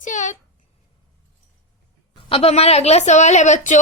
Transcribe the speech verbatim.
अब हमारा अगला सवाल है बच्चों,